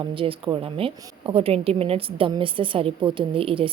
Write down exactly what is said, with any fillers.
దమ్ చేసుకోవడమే. ఒక twenty minutes dum ఇస్తే సరిపోతుంది ఈ రెసిపీ.